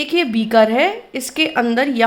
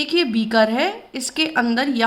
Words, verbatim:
एक ये बीकर है, इसके अंदर